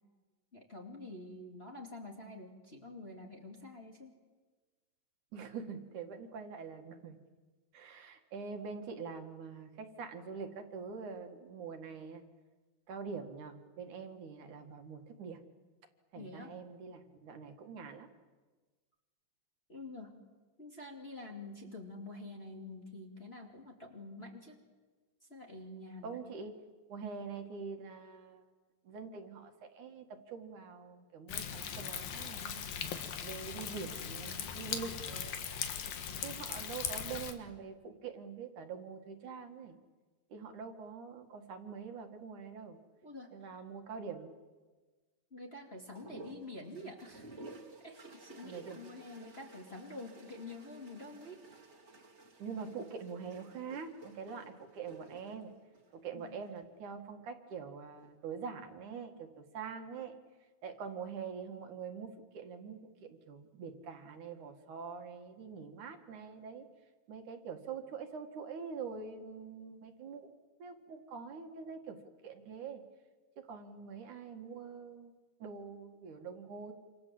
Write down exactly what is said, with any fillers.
Hệ thống thì nó làm sao mà sai được, chỉ có người làm hệ thống sai đấy chứ. Thế vẫn quay lại là người. Ê, bên chị làm à, khách sạn du lịch các thứ ờ, mùa này cao điểm nhờ, bên em thì lại là vào mùa thấp điểm, thành Thế ra á? em đi làm dạo này cũng nhàn lắm. Ừ nhờ. Nhưng sao đi làm, chị tưởng là mùa hè này thì cái nào cũng hoạt động mạnh chứ, sao lại nhàn vậy? Ông chị, mùa hè này thì là dân tình họ sẽ tập trung vào kiểu mua sắm quần áo này, rồi đi biển này, đi du lịch này. Chứ họ đâu có, bên em làm về phụ kiện với cả đồng hồ thời trang này, thì họ đâu có có sắm mấy vào cái mùa này đâu. Ôi giời, Vào mùa cao điểm người ta phải sắm để đi biển chứ nhỉ? Chị người nghĩ là mùa hè người ta phải sắm đồ phụ kiện nhiều hơn mùa đông ấy. nhưng mà phụ kiện mùa hè nó khác với cái loại phụ kiện của bọn em. Phụ kiện bọn em là theo phong cách kiểu à, tối giản ấy, kiểu kiểu sang ấy. Đấy, còn mùa hè thì mọi người mua phụ kiện là mua phụ kiện kiểu biển cả này, vỏ sò này, đi nghỉ mát này, đấy, mấy cái kiểu sâu chuỗi sâu chuỗi rồi mấy cái mũ, mấy cái mũ cói, cái dây kiểu phụ kiện thế. Chứ còn mấy ai mua đồ kiểu đồng hồ